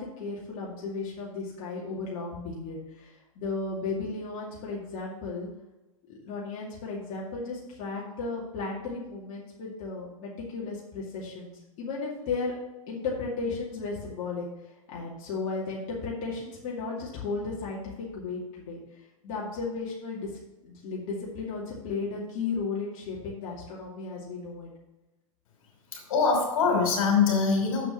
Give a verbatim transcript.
a careful observation of the sky over long period. The babylonians, for example, Lonians, for example, just track the planetary movements with the meticulous precisions, even if their interpretations were symbolic. And so, while the interpretations may not just hold the scientific weight today, the observational dis- like discipline also played a key role in shaping the astronomy as we know it. Oh, of course, and uh, you know